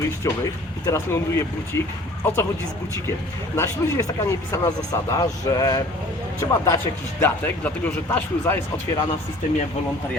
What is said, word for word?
wyjściowych i teraz ląduje bucik. O co chodzi z bucikiem? Na śluzie jest taka niepisana zasada, że trzeba dać jakiś datek, dlatego że ta śluza jest otwierana w systemie wolontariatu.